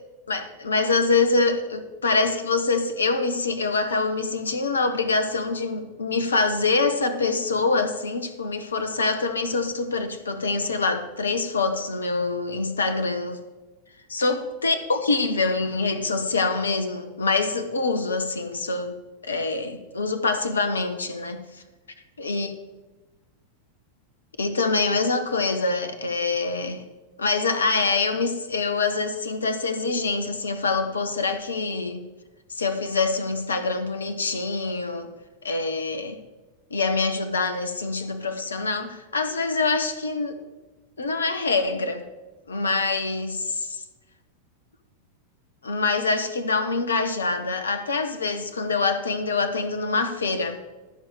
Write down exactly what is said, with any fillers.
Mas, mas às vezes eu- parece que você, eu me, sen- eu acabo me sentindo na obrigação de me fazer essa pessoa assim, tipo, me forçar. Eu também sou super, tipo, eu tenho, sei lá, três fotos no meu Instagram. Sou te- horrível em rede social mesmo, mas uso assim, sou, é, uso passivamente, né? E, e também a mesma coisa, é, mas ah, é, eu, me, eu às vezes sinto essa exigência, assim, eu falo, pô, será que se eu fizesse um Instagram bonitinho, é, ia me ajudar nesse sentido profissional? Às vezes eu acho que não é regra, mas. Mas acho que dá uma engajada. Até às vezes, quando eu atendo, eu atendo numa feira.